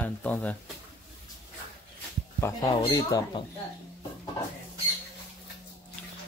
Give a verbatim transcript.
Entonces, pasa ahorita. Pa